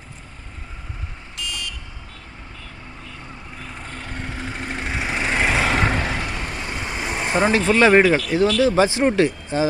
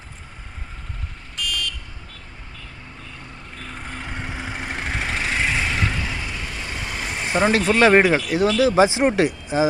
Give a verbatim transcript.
Surrounding ஃபுல்லாக வீடுகள். இது வந்து பஸ் ரூட்டு.